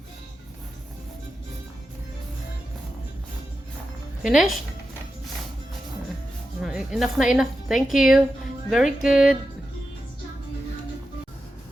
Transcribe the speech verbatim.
Finished? Enough na enough. Thank you. Very good.